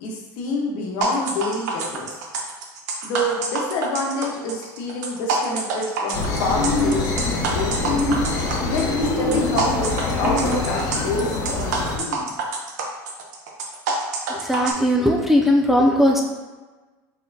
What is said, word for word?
is seen beyond daily check-ins. The disadvantage is feeling disconnected from past relationships, yet stepping out of out of touch is Exactly, you know, freedom from cons-